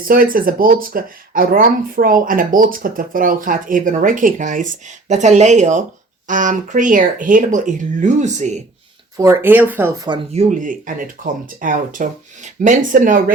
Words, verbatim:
So it says a boodschap, a ramvrouw en een boodschapvrouw gaat even recognize dat een Leo um, creëert een heleboel illusie voor heel veel van jullie en het komt uit. Mensen nou